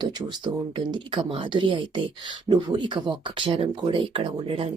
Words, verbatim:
చూస్తూ ఉంటుంది. ఇక మాధురి అయితే నువ్వు ఇక ఒక్క క్షణం కూడా ఇక్కడ ఉండడానికి